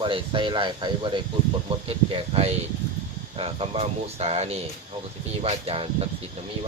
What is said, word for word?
บ่ได้ใส่ลายไผบ่ได้พูดปดมดเท็จแก่ใครคำว่ามุสานี่เขาก็สิมีว่าจารย์ศักดิ์สิทธิ์มี